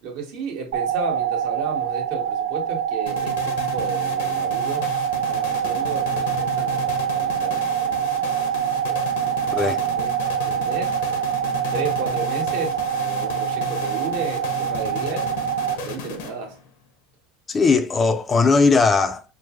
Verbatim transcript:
Lo que sí eh, pensaba mientras hablábamos de esto del presupuesto es que este tipo de laburos terminan siendo muy importantes para financiar Re. ¿entendés? Tres, cuatro meses, en un proyecto que dure, que pague bien, por ahí te lo pagás. Sí, o, o no ir a,